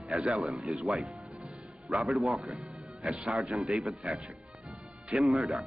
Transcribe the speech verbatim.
as Ellen, his wife. Robert Walker as Sergeant David Thatcher. Tim Murdoch